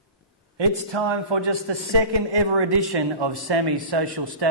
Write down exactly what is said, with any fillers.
It's time for just the second ever edition of Sammy's Social Status.